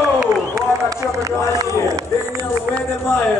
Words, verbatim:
Влад Аксьонов Дэниел Ведемайер.